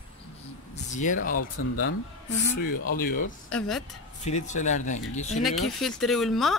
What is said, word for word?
yer altından Hı-hı. suyu alıyor. Evet. Filtrelerden geçiriyor. هناك filtre الماء